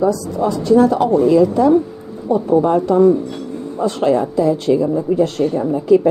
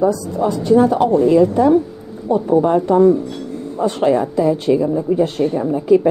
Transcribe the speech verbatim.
Azt, azt csinálta, ahol éltem, ott próbáltam a saját tehetségemnek, ügyességemnek, képességemnek,